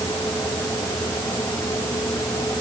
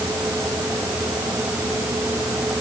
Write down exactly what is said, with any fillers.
(no speech)